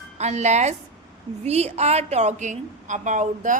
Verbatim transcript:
unless we are talking about the